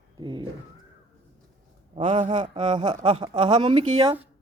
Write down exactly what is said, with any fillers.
ਠੀਕ ਆਹ ਆਹ ਆਹ ਆਹ ਮੰਮੀ ਕੀ ਆ